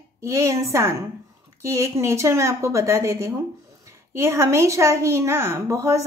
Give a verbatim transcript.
ये इंसान की एक नेचर मैं आपको बता देती हूँ, ये हमेशा ही ना बहुत